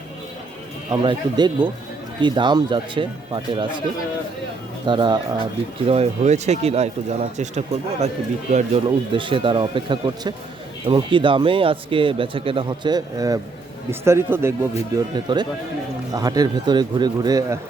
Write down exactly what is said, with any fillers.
আমরা একটু দেখব কি দাম যাচ্ছে পাটের আজকে, তারা বিক্রয় হয়েছে কি না একটু জানার চেষ্টা করব। নাকি বিক্রয়ের জন্য উদ্দেশ্যে তারা অপেক্ষা করছে এবং কি দামে আজকে বেচা কেনা হচ্ছে বিস্তারিত দেখব ভিডিওর ভেতরে। হাটের ভেতরে ঘুরে ঘুরে